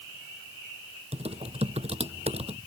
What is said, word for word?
(no speech)